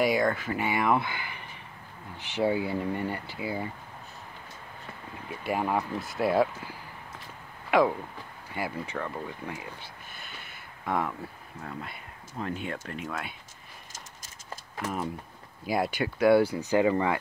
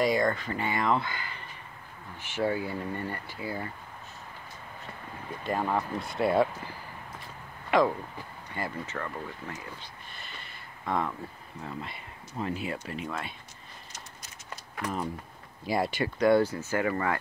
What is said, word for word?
there for now. I'll show you in a minute here. Get down off my step. Oh, having trouble with my hips. Um, well, my one hip anyway. Um, yeah, I took those and set them right